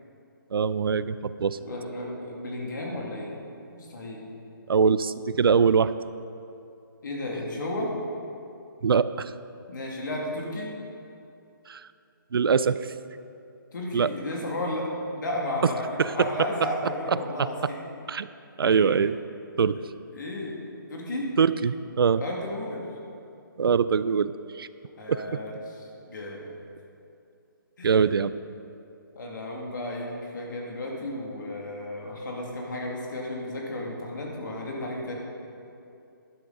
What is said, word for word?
اه مهاجم خط وسط. ر- ر- بلينجهام ولا ايه؟ مستحيل. اول دي كده اول واحده. ايه ده، مش هو؟ لا. ماشي، اللاعب ده تركي؟ للاسف. تركي لا. جنسية صفراء ولا لا؟ لا، ما انا انا عايز اعرف والله العظيم. ايوه ايوه. تركي. ايه، تركي؟ تركي اه. اردا جولر. ارضك جول. عاش جامد. جامد يا عم. انا هقوم بقى، ايه كفايه كده دلوقتي، و- وهخلص كام حاجه بس كده عشان المذاكره والامتحانات، وهرن عليك تاني.